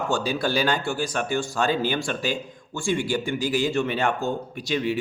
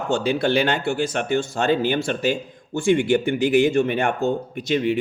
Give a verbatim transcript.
आपको अध्ययन कर लेना है, क्योंकि साथियों सारे नियम शर्तें उसी विज्ञप्ति में दी गई है जो मैंने आपको पीछे वीडियो